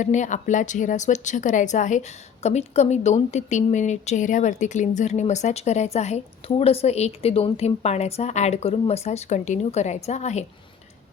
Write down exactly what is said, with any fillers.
ने आपला चेहरा स्वच्छ करायचा आहे। कमीत कमी दोन ते तीन मिनिट चेहऱ्यावरती क्लिन्झरने मसाज करायचा आहे। थोडंसं एक ते दोन थेंब पाण्याचा ॲड करून मसाज कंटिन्यू करायचा आहे।